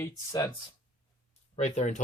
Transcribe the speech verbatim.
eight cents right there in total.